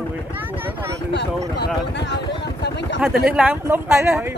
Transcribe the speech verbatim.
thôi từ Liên Lan nóng tay á.